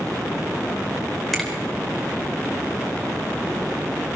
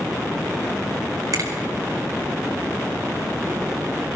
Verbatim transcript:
(no speech)